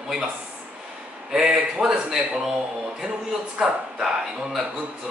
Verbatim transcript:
思います。えー、今日はですね、この手ぬぐいを使ったいろんなグッズ